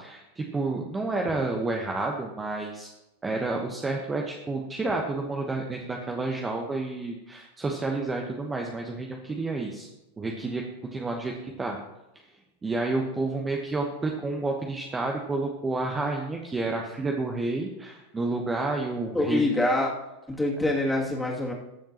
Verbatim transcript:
Tipo, não era o errado, mas era o certo é, tipo, tirar todo mundo da- dentro daquela jaula e socializar e tudo mais. Mas o rei não queria isso. O rei queria continuar do jeito que tá. E aí o povo meio que aplicou um golpe de estado e colocou a rainha, que era a filha do rei, no lugar e o Tô rei. ligado, tô entendendo assim mais ou menos.